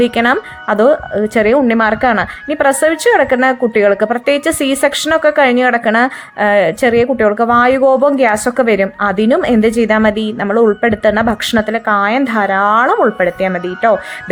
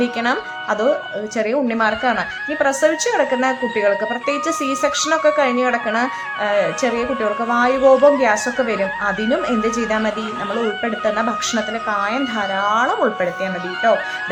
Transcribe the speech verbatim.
ണം അതോ ചെറിയ ഉണ്ണിമാർക്കാണ്. ഇനി പ്രസവിച്ച് കിടക്കുന്ന കുട്ടികൾക്ക്, പ്രത്യേകിച്ച് സി സെക്ഷനൊക്കെ കഴിഞ്ഞ് കിടക്കുന്ന ചെറിയ കുട്ടികൾക്ക് വായുകോപവും ഗ്യാസൊക്കെ വരും. അതിനും എന്ത് ചെയ്താൽ മതി? നമ്മൾ ഉൾപ്പെടുത്തുന്ന ഭക്ഷണത്തിൽ കായം ധാരാളം ഉൾപ്പെടുത്തിയാൽ മതി കേട്ടോ.